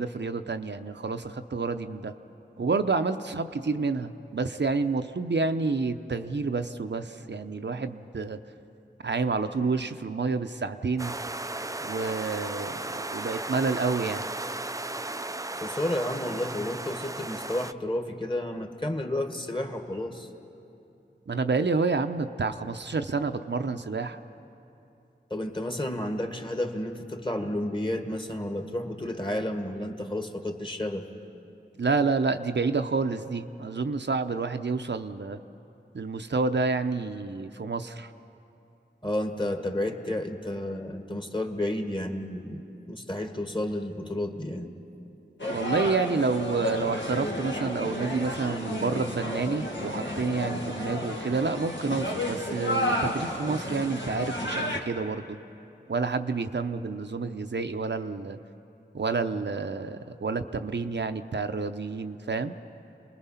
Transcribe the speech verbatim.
ده في رياضة تانية، يعني خلاص أخدت غرضي من ده. وبرضه عملت صحاب كتير منها، بس يعني المطلوب يعني التغيير بس وبس. يعني الواحد آه، عايم على طول وشه في المية بالساعتين و... وبقت ملل قوي يعني. خسارة يا عم والله، ولو انت وصلت لمستوى احترافي كده ما تكمل بقى في السباحة وخلاص. ما انا بقالي اهو يا عم بتاع خمستاشر سنة بتمرن سباحة. طب انت مثلا ما عندكش هدف ان انت تطلع الاولمبياد مثلا، ولا تروح بطولة عالم، ولا انت خلاص فقدت الشغف؟ لا لا لا، دي بعيدة خالص، دي اظن صعب الواحد يوصل آه، للمستوى ده يعني في مصر. اه انت انت بعدت يعني، انت انت مستواك بعيد يعني، مستحيل توصل للبطولات دي يعني. والله يعني لو لو احترفت مثلا او نادي مثلا من بره فناني وحطني يعني في دماغه وكده، لا ممكن اوصل. بس التدريب في مصر يعني انت عارف مش قد كده برضه، ولا حد بيهتم بالنظام الغذائي ولا ال ولا ال ولا التمرين يعني بتاع الرياضيين، فاهم؟